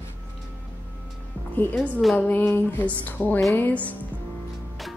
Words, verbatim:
He is loving his toys.